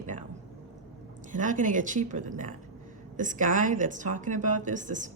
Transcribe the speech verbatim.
now. You're not going to get cheaper than that. This guy that's talking about this, this